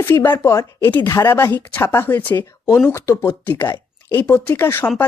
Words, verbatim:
ফিরবার পর এটি ধারাবাহিক ছাপা হয়েছে অনুক্ত পত্রিকায়। এই পত্রিকার সম্পাদক